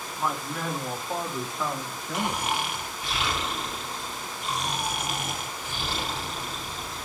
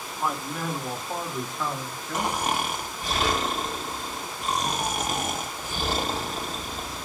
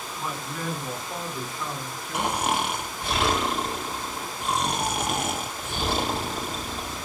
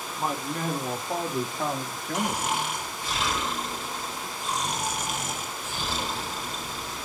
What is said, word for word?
Mike Manuel Farley College Johnson.